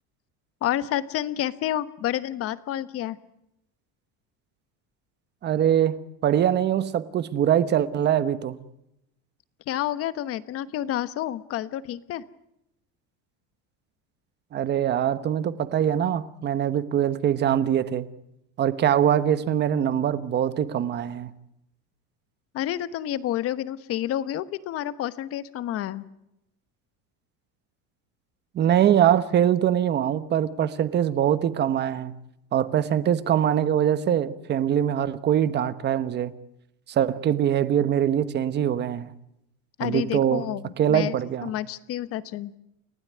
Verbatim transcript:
और सचिन कैसे हो? बड़े दिन बाद कॉल किया है। अरे, बढ़िया नहीं हूँ। सब कुछ बुरा ही चल रहा है अभी तो। क्या हो गया तुम्हें? इतना क्यों उदास हो? कल तो ठीक थे। अरे यार, तुम्हें तो पता ही है ना। मैंने अभी ट्वेल्थ के एग्जाम दिए थे। और क्या हुआ कि इसमें मेरे नंबर बहुत ही कम आए हैं। अरे तो तुम ये बोल रहे हो कि तुम फेल हो गए हो कि तुम्हारा परसेंटेज कम आया है? नहीं यार, फेल तो नहीं हुआ हूँ, पर परसेंटेज बहुत ही कम आए हैं। और परसेंटेज कम आने की वजह से फैमिली में हर कोई डांट रहा है मुझे। सबके बिहेवियर मेरे लिए चेंज ही हो गए हैं। अभी अरे तो देखो, अकेला मैं ही पड़ गया हूँ। समझती हूँ सचिन।